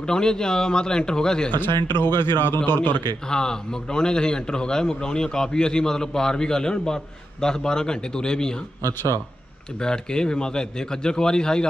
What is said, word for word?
ਮਕਡੋਨੀਆ ਮਤਲਬ ਐਂਟਰ ਹੋ ਗਿਆ ਸੀ। ਅੱਛਾ ਐਂਟਰ ਹੋ ਗਿਆ ਸੀ ਰਾਤ ਨੂੰ ਤੁਰ ਤੁਰ ਕੇ। ਹਾਂ ਮਕਡੋਨੀਆ ਅਸੀਂ ਐਂਟਰ ਹੋ ਗਏ। ਮਕਡੋਨੀਆ ਕਾਫੀ ਅਸੀਂ ਮਤਲਬ ਪਾਰ ਵੀ ਕਰ ਲਿਆ, ਹੁਣ ਦਸ ਬਾਰਾਂ ਘੰਟੇ ਤੁਰੇ ਵੀ ਹਾਂ। ਅੱਛਾ ਤੇ ਬੈਠ ਕੇ ਫਿਰ ਮਤਲਬ ਇੱਦਾਂ ਖੱਜਲ ਖੁਆਰੀ ਸਾਰੀ